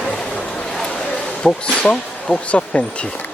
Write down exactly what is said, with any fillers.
복서? 복서 팬티.